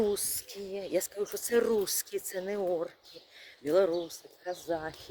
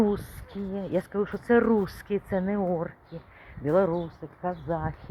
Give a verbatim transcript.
Русські. Я скажу, що це русські, це не орки. Білоруси, казахи.